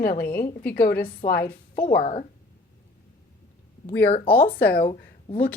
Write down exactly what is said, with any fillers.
Finally, if you go to slide four, we are also looking